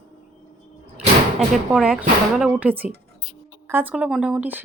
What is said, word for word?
একের পর এক সকালবেলা উঠেছি, কাজগুলো মোটামুটি